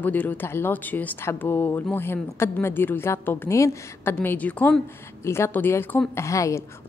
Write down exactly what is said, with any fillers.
ديروا تاع اللوتشيس، تحبوا المهم قد ما ديروا الكاطو بنين قد ما يجيكم الكاطو ديالكم هايل.